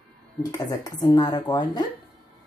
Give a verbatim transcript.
እንቀዘቅዝ እናረጋዋለን